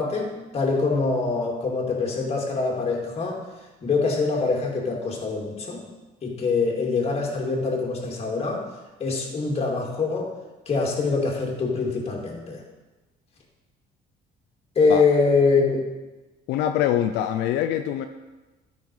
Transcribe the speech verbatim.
Tal y como, como te presentas cara a la pareja, veo que ha sido una pareja que te ha costado mucho y que el llegar a estar bien tal y como estáis ahora es un trabajo que has tenido que hacer tú principalmente. Eh... Una pregunta, a medida que tú me